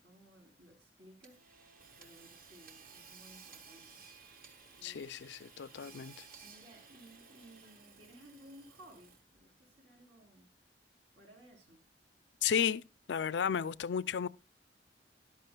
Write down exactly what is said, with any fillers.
lo expliques, pero sí, es muy importante. Sí, sí, sí, totalmente. Mira, ¿y, y tienes algún hobby? ¿Te gusta hacer algo fuera de eso? Sí, la verdad me gusta mucho